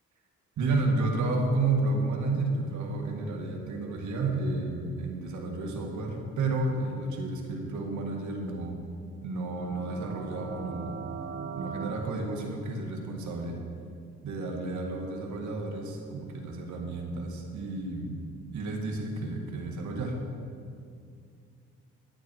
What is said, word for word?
Mira, no, yo trabajo como Product Manager, yo trabajo en el área de tecnología, eh, en desarrollo de software, pero eh, lo chévere es que el Product Manager no, no, no desarrolla o no, no genera código, sino que es el responsable de darle a los desarrolladores como que las herramientas y, y les dice que, que desarrollar.